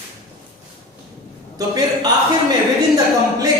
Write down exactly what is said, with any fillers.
तो फिर आखिर में विद इन द कॉम्प्लेक्स